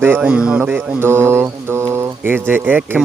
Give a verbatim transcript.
উন্নত এ যে এক